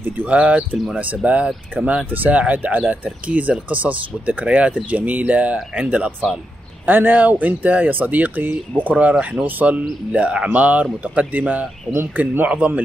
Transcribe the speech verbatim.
فيديوهات في المناسبات كمان تساعد على تركيز القصص والذكريات الجميلة عند الأطفال. أنا وإنت يا صديقي بكرة رح نوصل لأعمار متقدمة، وممكن معظم